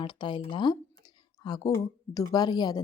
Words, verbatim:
ಮಾಡ್ತಾ ಇಲ್ಲ ಹಾಗೂ ದುಬಾರಿಯಾದ